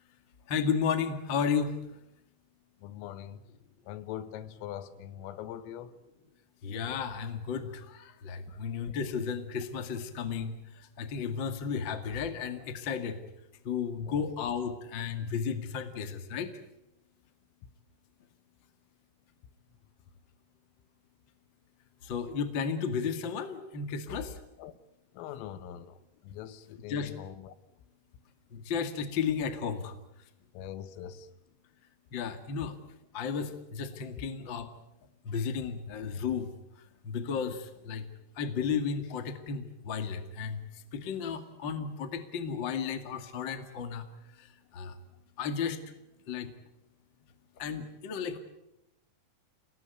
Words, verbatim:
Hi, good morning. How are you? Good morning. I'm good. Thanks for asking. What about you? Yeah, I'm good. Like when winter season, Christmas is coming. I think everyone should be happy, right? And excited to go Yes. out and visit different places, right? So you're planning to visit someone in Christmas? No, no, no, no. Just sitting Just home. just chilling at home. Yes, yes. Yeah, you know, I was just thinking of visiting a zoo because, like, I believe in protecting wildlife. And speaking of, on protecting wildlife or flora and fauna, uh, I just like, and you know, like